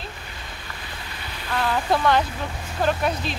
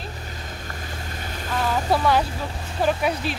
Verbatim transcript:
A Tomáš byl skoro každý